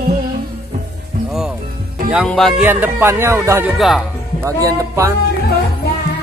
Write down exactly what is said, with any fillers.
Oh, yang bagian depannya udah juga. Bagian depan